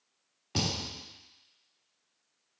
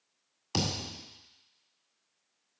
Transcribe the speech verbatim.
(no speech)